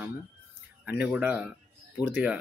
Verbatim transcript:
అన్ని కూడా పూర్తిగా